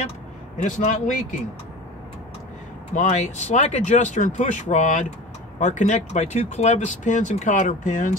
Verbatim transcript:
and it's not leaking. My slack adjuster and push rod are connected by two clevis pins and cotter pins.